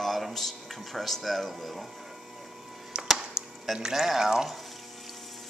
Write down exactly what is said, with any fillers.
bottoms, compress that a little. And now